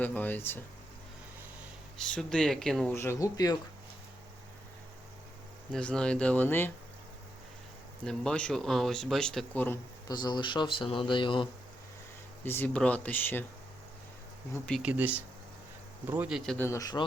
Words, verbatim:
Зберігається. Сюди я кинув вже гупійок. Не знаю, де вони. Не бачу. А, ось бачите, корм позалишався, треба його зібрати ще. Гупійки десь бродять, один аж